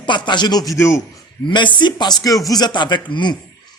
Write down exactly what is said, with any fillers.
partagez nos vidéos. Merci parce que vous êtes avec nous.